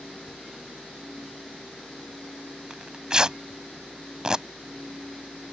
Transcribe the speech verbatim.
(no speech)